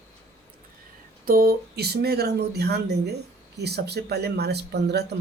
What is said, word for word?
तो इसमें अगर हम लोग ध्यान देंगे कि सबसे पहले माइनस पंद्रह तो